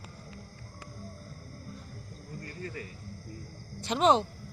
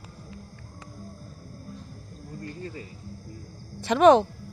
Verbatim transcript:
ছাড়বো।